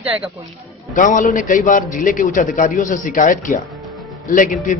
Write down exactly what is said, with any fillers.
जाएगा कोई। गाँव वालों ने कई बार जिले के उच्च अधिकारियों से शिकायत किया, लेकिन फिर